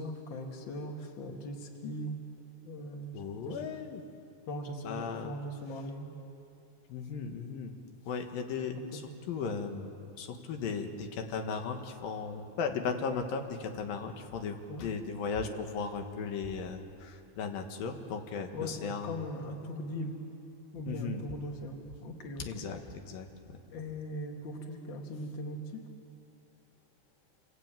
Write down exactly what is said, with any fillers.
Surf, kayak surf, jet ski. Euh, ouais. Plonger sous, ah. sous l'eau. Mmh, mmh. Ouais, il y a des, surtout, euh, surtout des, des catamarans qui font, bah, des bateaux à moteur, des catamarans qui font des, des, des voyages pour voir un peu les, euh, la nature, donc euh, ouais, l'océan. Comme un tour d'île ou bien mmh. un tour d'océan. Okay, okay. Exact, exact. Ouais. Et pour tout ce qui est activité nautique,